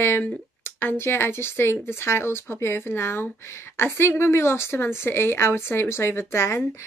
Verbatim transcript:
Um, and yeah, I just think the title's probably over now. I think when we lost to Man City, I would say it was over then.